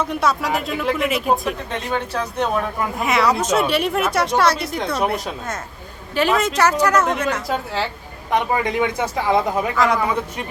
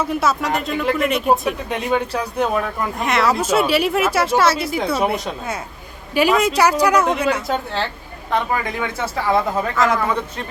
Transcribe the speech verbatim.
কিন্তু আপনাদের জন্য খুলে রেখেছি। ডেলিভারি চার্জ দিয়ে অর্ডার কনফার্ম হ্যাঁ অবশ্যই ডেলিভারি চার্জটা আগে দিতে হবে। হ্যাঁ ডেলিভারি চার্জ ছাড়া হবে না, ডেলিভারি চার্জ এক, তারপর ডেলিভারি চার্জটা আলাদা হবে কারণ আমাদের